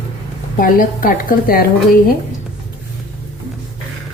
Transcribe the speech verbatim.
पालक काटकर तैयार हो गई है।